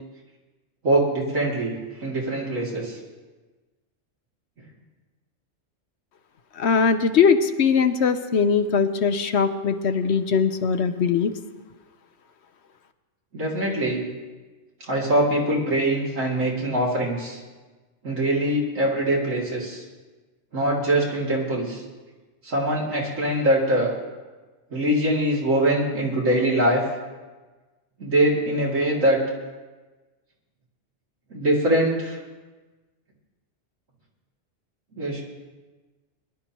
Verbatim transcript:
work differently in different places. Uh, did you experience us any culture shock with the religions or uh, beliefs? Definitely, I saw people praying and making offerings in really everyday places, not just in temples. Someone explained that uh, religion is woven into daily life there in a way that different. Yes.